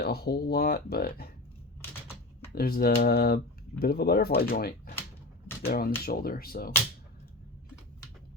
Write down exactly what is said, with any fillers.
a whole lot, but there's a bit of a butterfly joint there on the shoulder, so